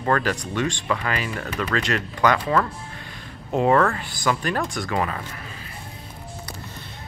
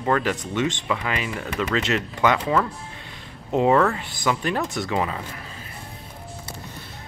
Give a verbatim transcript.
board that's loose behind the rigid platform, or something else is going on.